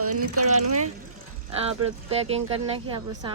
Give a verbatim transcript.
નીકળવાનું હે આપણે પેકિંગ કરી નાખીએ આપણું